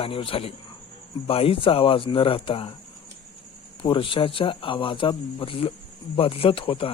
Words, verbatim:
जाणीव झाली. बाईचा आवाज न राहता पुरुषाच्या आवाजात बदल बदलत होता.